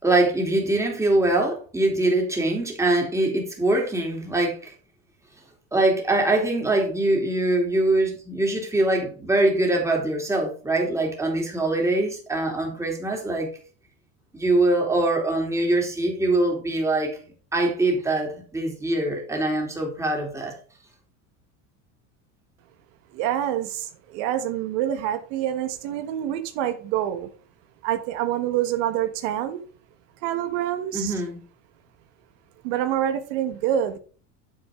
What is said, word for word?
Like if you didn't feel well, you did a change and it, it's working. Like like I, I think like you you you you should feel like very good about yourself, right? Like on these holidays, uh, on Christmas, like you will, or on New Year's Eve, you will be like, I did that this year and I am so proud of that. Yes, yes, I'm really happy, and I still even reach my goal. I think I want to lose another ten kilograms, Mm-hmm. but I'm already feeling good.